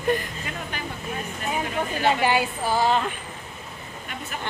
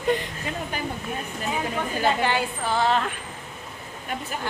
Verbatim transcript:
Ganun tayo mag-glass. Ayan po sila guys. Oh. Tapos ako